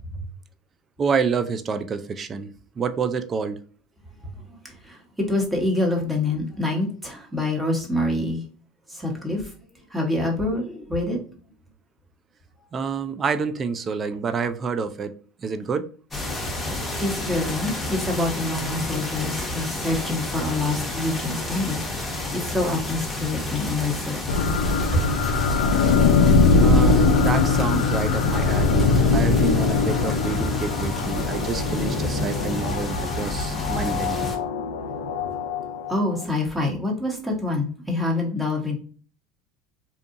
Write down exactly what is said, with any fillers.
Oh, I love historical fiction. What was it called? It was The Eagle of the Nin- Ninth by Rosemary Sutcliffe. Have you ever read it? Um, I don't think so, like, but I've heard of it. Is it good? It's brilliant. It's about a Roman soldiers who's searching for a lost Egyptian kingdom. It's so atmospheric and immersive. Uh, that sounds right up my alley. I have been on a bit of reading kick lately. I just finished a sci-fi novel that was mind-bending. Oh, sci-fi. What was that one? I haven't delved in.